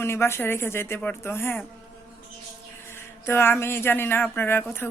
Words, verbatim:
উনি বাসায় রেখে যেতে পারতো। হ্যাঁ, তো আমি জানি না আপনারা কোথাও